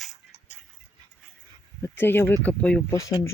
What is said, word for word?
Оце я викопаю, посаджу.